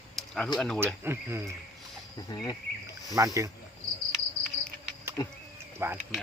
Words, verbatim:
เอาทุกอนูเลยมันจริงหวาน